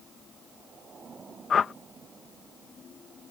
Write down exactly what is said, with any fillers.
(no speech)